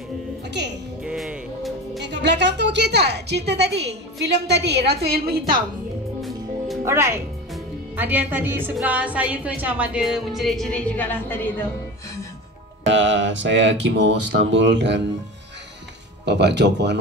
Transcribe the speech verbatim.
Okey. Okey. Yang kat belakang tu okey tak? Cerita tadi, filem tadi, Ratu Ilmu Hitam. Alright. Ada yang tadi sebelah saya tu macam ada menjerit-jerit jugalah tadi tu. Uh, saya Kimo Istanbul dan Bapak Joko